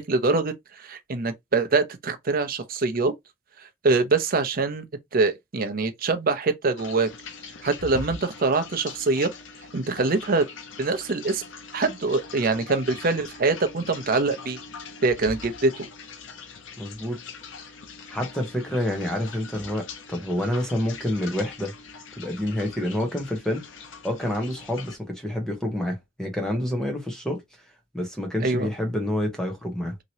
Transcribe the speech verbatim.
لدرجة إنك بدأت تخترع شخصيات آآ بس عشان ت يعني تشبّع حتّة جواك، حتّى لمّا أنت اخترعت شخصية أنت خلّيتها بنفس الاسم حد ق يعني كان بالفعل في حياتك وأنت متعلّق بيه، هي كانت جدته. مضبوط. حتى الفكرة يعني عارف أنت اللي هو طب هو أنا مثلًا ممكن من الوحدة تبقى دي نهايتي، لإن هو كان في الفيلم آه كان عنده صحاب بس ما كانش بيحب يخرج معاهم، يعني كان عنده زمايله في الشغل بس ما كانش أيوه. بيحب إن هو يطلع يخرج معاهم.